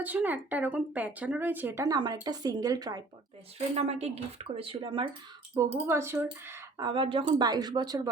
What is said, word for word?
আচ্ছা না একটা এরকম প্যাঁচানো রয়েছে, এটা না আমার একটা সিঙ্গেল ট্রাইপড বেস্ট ফ্রেন্ড আমাকে গিফট করেছিল আমার বহু বছর, আবার যখন বাইশ বছর